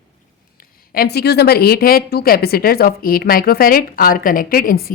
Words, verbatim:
MCQs number eight है, two capacitors of eight microfarad are connected in